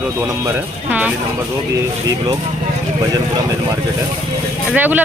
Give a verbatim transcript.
दो नंबर है, गली नंबर दो, बी ब्लॉक, बजनपुरा मेन मार्केट है। रेगुलर